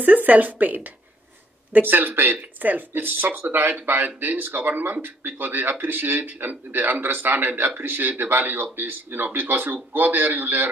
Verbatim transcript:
This is self-paid. Self-paid. Self-paid. It's subsidized by the Danish government because they appreciate and they understand and appreciate the value of this. You know, because you go there, you learn.